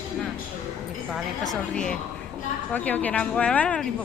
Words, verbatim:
நீ பாவி இப்போ சொல்கிறியே. ஓகே ஓகே நான் வேறு நீ